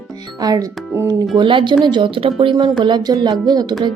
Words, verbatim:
আর গোলার জন্য যতটা পরিমাণ গোলাপ জল লাগবে ততটা